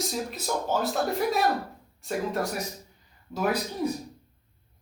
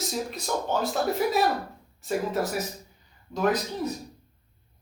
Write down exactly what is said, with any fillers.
princípio que São Paulo está defendendo, segundo Tessalonicenses dois, quinze.